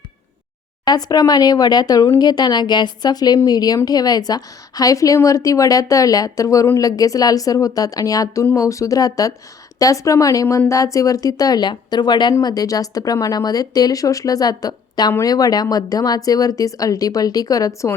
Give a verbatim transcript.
त्याचप्रमाणे वड्या तळून घेताना गॅसचा फ्लेम मीडियम ठेवायचा। हाय फ्लेमवरती वड्या तळल्या तर वरून लगेच लालसर होतात आणि आतून मऊसूद राहतात। त्याचप्रमाणे मंद आचेवरती तळल्या तर वड्यांमध्ये जास्त प्रमाणामध्ये तेल शोषलं जातं, त्यामुळे वड्या मध्यम आचेवरतीच अलटी पलटी करत सोने